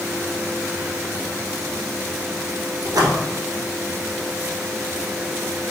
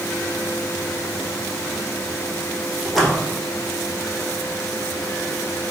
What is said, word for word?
(no speech)